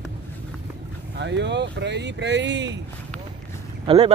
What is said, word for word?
Ayo, prei, prei. Ale,